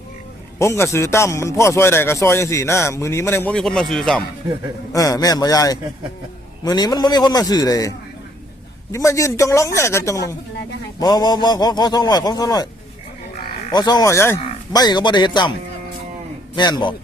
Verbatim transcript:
ผมก็ซื้อตั้มมันพ่อซอยใดก็ซอยจังสี่นะมื้อนี้มันยังบ่มีคนมาซื้อซ้ำเออแม่นบ่ยายมื้อนี้มันบ่มีคนมาซื้อเลยยิ่งมายืนจ้องร้องเนี่ยกันจ้องร้องบ่บ่บ่ขอขอสองร้อยขอสองร้อยขอสองร้อยยายใบก็บ่ได้เฮ็ดซ้ำแม่นบ่